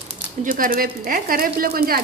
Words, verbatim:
கொஞ்சம் கருவேப்பிலை கருவேப்பிலை கொஞ்சம்